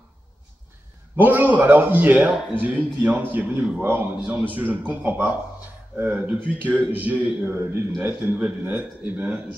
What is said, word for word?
Bonjour, alors hier, j'ai eu une cliente qui est venue me voir en me disant « Monsieur, je ne comprends pas, euh, depuis que j'ai euh, les lunettes, les nouvelles lunettes, eh ben,